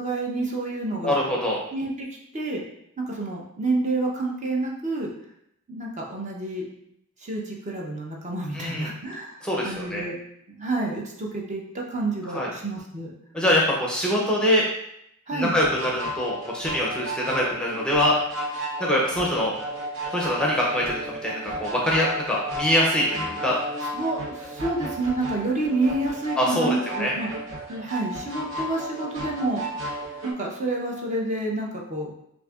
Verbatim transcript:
互いにそういうのがなるほど。見えてきて、なんかその年齢は関係なく、なんか同じ習字クラブの仲間みたいなうん、そうですよね。感じで、はい、打ち解けていった感じがはい。します。じゃあやっぱこう仕事ではい。仲良くなるのと、こう趣味を通じて仲良くなるのでは、なんかやっぱその人のその人が何考えてるかみたいなのがこう分かりやなんか見えやすいというか。そうそうですね、なんかより見えやすいあ、かそうなと、ですよね。ま、はい、仕事は仕事でも、なんかそれはそれでなんかこう